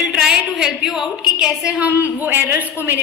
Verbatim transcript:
try to help you out कि कैसे हम वो errors को मेरे